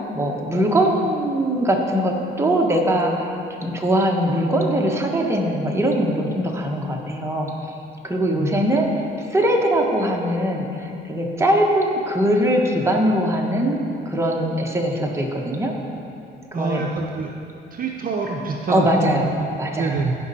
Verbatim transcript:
뭐 물건 같은 것도 내가 좀 좋아하는 물건들을 사게 되는 막 이런 용도로 좀 더 가는 것 같아요. 그리고 요새는 스레드라고 하는 되게 짧은 글을 기반으로 하는 그런 SNS가 또 있거든요. 아 그거를 약간 그 트위터랑 어 비슷한 맞아요. 맞아요. 네네.